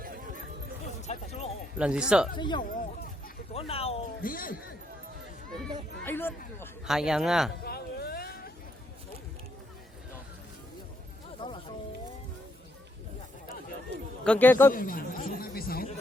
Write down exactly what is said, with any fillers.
Lần gì sợ. Hai ngàn à. Con kia con